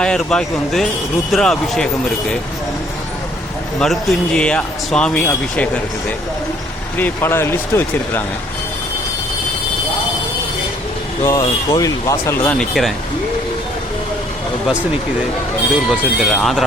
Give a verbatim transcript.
ஆயிரம் ரூபாய்க்கு வந்து ருத்ரா அபிஷேகம் இருக்குது, மருத்துஞ்சய சுவாமி அபிஷேகம் இருக்குது. இப்படி பல லிஸ்ட்டு வச்சுருக்குறாங்க. ஸோ கோவில் வாசலில் தான் நிற்கிறேன். பஸ்ஸு நிற்கிது. எந்த ஊர் பஸ்ஸுன்னு தெரியல. ஆந்திரா